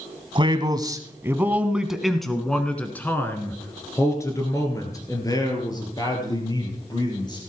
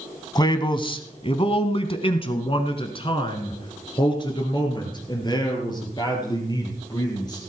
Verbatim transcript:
Quabos, able only to enter one at a time, halted a moment, and there was a badly needed breathing space.